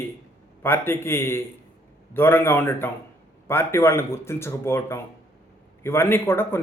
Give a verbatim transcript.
పార్టీకి దూరంగా ఉండటం, పార్టీ వాళ్ళని గుర్తించకపోవటం, ఇవన్నీ కూడా కొన్ని